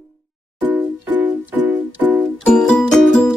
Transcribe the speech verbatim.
(no speech)